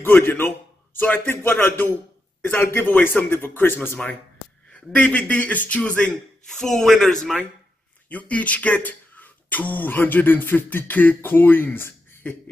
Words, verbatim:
good, you know. So I think what I'll do is I'll give away something for Christmas, man. D V D is choosing four winners, man. You each get two hundred fifty K coins.